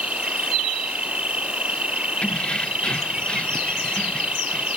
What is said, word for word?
(no speech)